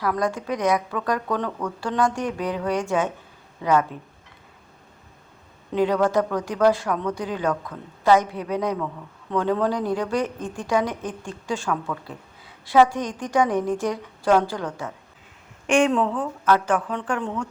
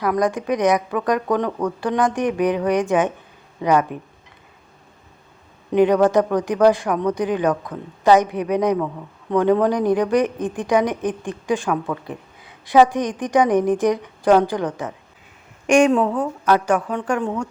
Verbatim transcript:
সামলাতে পেরে এক প্রকার কোনো উত্তর না দিয়ে বের হয়ে যায় রাবীব। নীরবতা প্রতিবার সম্মতিরই লক্ষণ, তাই ভেবে নেয় মোহ। মনে মনে নীরবে ইতি টানে এই তিক্ত সম্পর্কের, সাথে ইতি টানে নিজের চঞ্চলতার। এই মোহ আর তখনকার মুহূর্ত